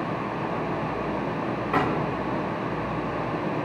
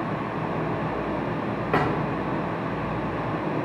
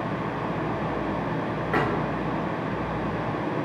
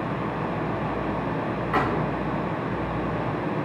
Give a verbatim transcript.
(no speech)